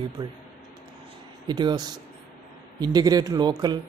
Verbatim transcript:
It was integrated local